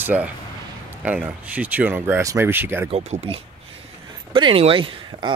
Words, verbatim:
Uh, I don't know. She's chewing on grass. Maybe she got to go poopy. But anyway, uh,